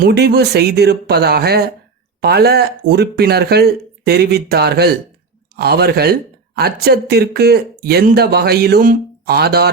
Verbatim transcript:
முடிவு செய்திருப்பதாக பல உறுப்பினர்கள் தெரிவித்தார்கள். அவர்கள் அச்சத்திற்கு எந்த வகையிலும் ஆதாரம்